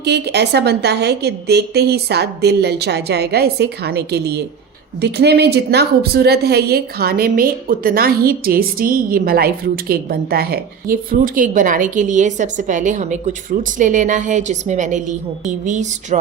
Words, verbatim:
Cake ऐसा बनता है कि देखते ही साथ दिल ललचा जाएगा इसे खाने के लिए। दिखने में जितना खूबसूरत है ये, खाने में उतना ही टेस्टी ये मलाई फ्रूट केक बनता है। ये फ्रूट केक बनाने के लिए सबसे पहले हमें कुछ फ्रूट्स ले लेना है, जिसमें मैंने ली हूँ कीवी, स्ट्रॉ